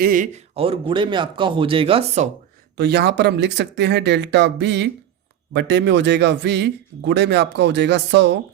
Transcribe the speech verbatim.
ए और गुणे में आपका हो जाएगा सौ। तो यहाँ पर हम लिख सकते हैं डेल्टा बी बटे में हो जाएगा वी, गुणे में आपका हो जाएगा सौ